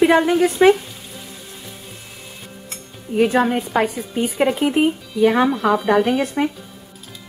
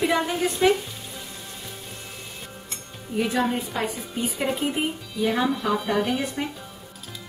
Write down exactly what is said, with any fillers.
भी डाल देंगे इसमें। ये जो हमने स्पाइसेस पीस के रखी थी ये हम हाफ डाल देंगे इसमें।